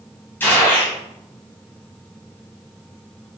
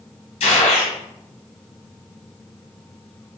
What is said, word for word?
(no speech)